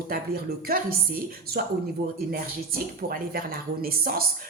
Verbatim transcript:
rétablir le cœur ici, soit au niveau énergétique pour aller vers la renaissance,